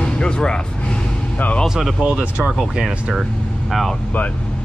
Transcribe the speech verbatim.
It was rough. Oh, also had to pull this charcoal canister out, but